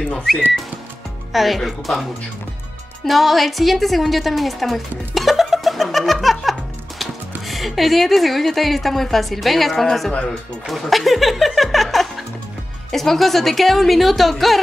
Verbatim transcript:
No sé. A me ver. preocupa mucho. No, el siguiente según yo también está muy fácil. El siguiente según yo también está muy fácil. Venga, Esponjoso. Bárbaro, Esponjoso. Esponjoso, te queda un minuto, corre.